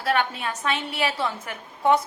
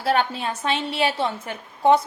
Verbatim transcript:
अगर आपने यहाँ साइन लिया है तो आंसर कॉस